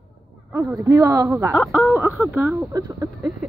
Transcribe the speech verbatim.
Anders had ik nu al geraakt. Oh, oh, Agatha. Het, het, het,